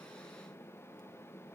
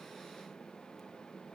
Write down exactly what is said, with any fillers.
(no speech)